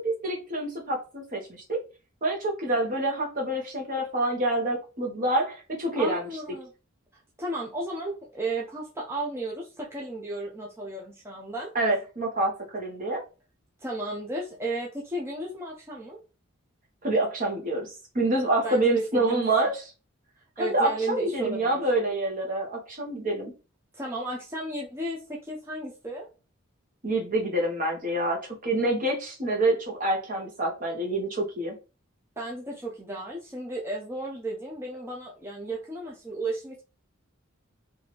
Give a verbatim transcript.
Biz direkt tiramisu tatlısını seçmiştik. Böyle çok güzel. Böyle hatta böyle fişekler falan geldiler, kutladılar ve çok Aa. eğlenmiştik. Tamam, o zaman e, pasta almıyoruz. Sakalin diyor, not alıyorum şu anda. Evet, not al Sakalin diye. Tamamdır. E, peki gündüz mü akşam mı? Tabii akşam gidiyoruz. Gündüz aslında ben benim sınavım gündüz. var. Evet, yani akşam gidelim ya böyle yerlere. Akşam gidelim. Tamam, akşam yedi sekiz hangisi? yedide gidelim bence ya. Çok ne geç ne de çok erken bir saat bence. yedi çok iyi. Bence de çok ideal. Şimdi e, zorlu dediğim benim bana yani yakın ama şimdi ulaşım